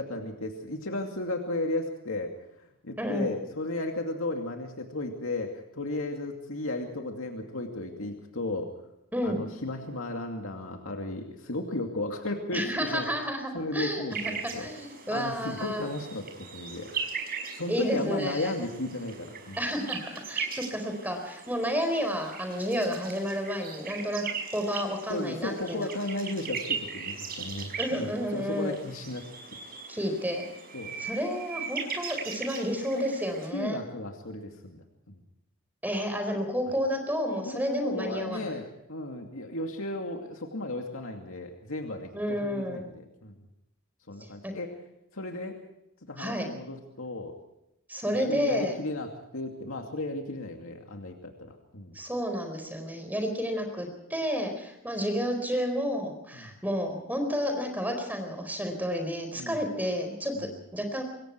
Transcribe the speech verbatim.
方見て一番数学がやりやすくて言って、うん、そのやり方通り真似して解いて、とりあえず次やるとこ全部解いといていくと、うん、あのひまひまランラン明るいすごくよくわかるんですけど、それでそううわすごい楽しかったそれで、その時あんまり悩んで聞いてないから。そっかそっか、もう悩みはあの授業が始まる前になんとなくここがわかんないなっていうのを分かんない授業が来てた時にそこだけ必死になって聞いて、それは本当に一番理想ですよね。中学はそれですんだ。えー、あでも高校だともうそれでも間に合わない。うん、予習をそこまで追いつかないんで全部はできないんで、うん、そんな感じで、それでちょっと話を戻すと。はいそれでやりきれなくて、まあそれやりきれないよね、あんないっぱいあったら、うん、そうなんですよね、やりきれなくって、まあ、授業中ももう本当なんか脇さんがおっしゃる通りで疲れてちょっと若干